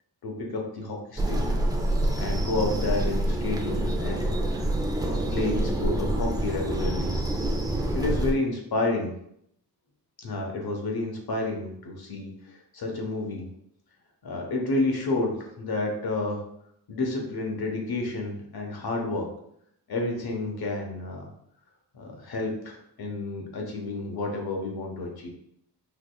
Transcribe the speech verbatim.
to pick up the hockey stick and go out there in the stadiums and uh, play the sport of hockey regularly. It is very inspiring. Uh, it was very inspiring to see such a movie. Uh, it really showed that uh, discipline, dedication, and hard work, everything can uh, uh, help in achieving whatever we want to achieve.